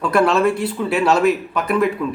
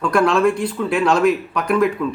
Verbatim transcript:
ఒక నలభై తీసుకుంటే నలభై పక్కన పెట్టుకుంటే